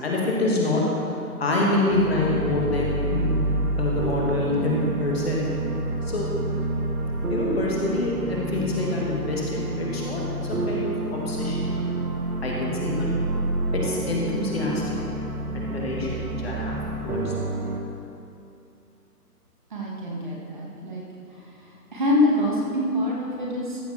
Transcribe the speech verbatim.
And if it is not, I will be crying more than uh, the model him herself. So, you know, personally, it feels like I'm invested. It's not some kind of obsession, I can say, but it's enthusiastic admiration which I have towards them. I can get that. Like, and the gossipy part of it is